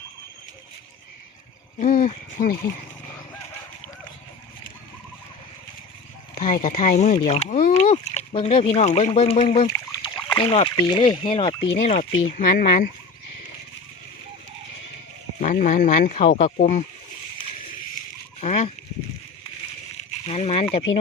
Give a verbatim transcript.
อืมนี่ถ่ายกับถ่ายมือเดียวเออเบิ้งเด้อพี่น้องเบิ้งเบิ้งเบิ้งเบิ้งในหลอดปีเลยในหลอดปีในหลอดปีมันมันมันมันมันเข่ากับกลมอ่ะมันมันจะพี่น้อง